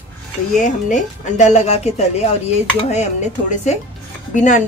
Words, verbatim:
तो ये हमने अंडा लगा के तले, और ये जो है हमने थोड़े से बिना